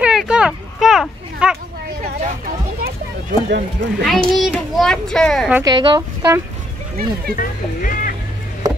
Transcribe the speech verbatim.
Okay, go, go. Up. I need water. Okay, go. Come.